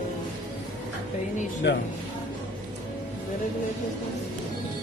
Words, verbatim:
Finish. No.